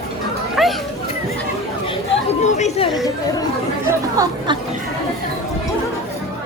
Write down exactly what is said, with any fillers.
Ay! Movie, sorry.